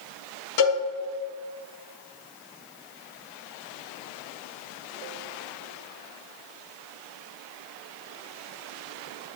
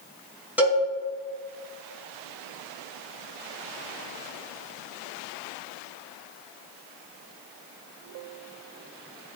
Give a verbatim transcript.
(no speech)